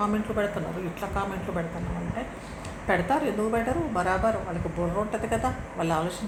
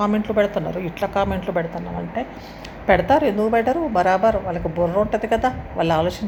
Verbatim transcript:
కామెంట్లు పెడుతున్నారు, ఇట్లా కామెంట్లు పెడుతున్నాం అంటే పెడతారు, ఎందుకు పెట్టరు? బరాబర్ వాళ్ళకి బుర్ర ఉంటుంది కదా, వాళ్ళు ఆలోచన